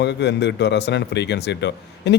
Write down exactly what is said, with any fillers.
നമുക്ക് എന്ത് കിട്ടുമോ? റെസൊണന്റ് ഫ്രീക്വൻസി കിട്ടുമോ? ഇനി